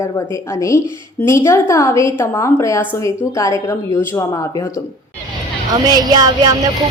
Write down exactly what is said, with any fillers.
વધે અને નિડરતા આવે તમામ પ્રયાસો હેતુ કાર્યક્રમ યોજવામાં આવ્યો હતો। અમે અહીંયા આવ્યા, અમને ખૂબ